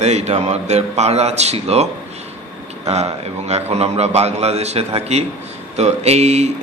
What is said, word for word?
এটা আমাদের পাড়া ছিল এবং এখন আমরা বাংলাদেশে থাকি। তো এই